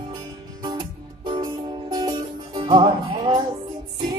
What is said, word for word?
Or has it seemed